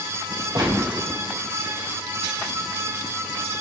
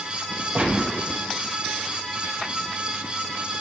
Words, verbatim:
(no speech)